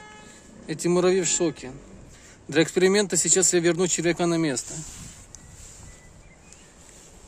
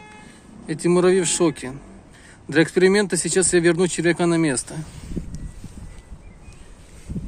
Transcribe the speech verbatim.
Эти муравьи в шоке. Для эксперимента сейчас я верну червяка на место.